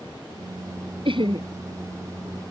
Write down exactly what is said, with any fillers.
(no speech)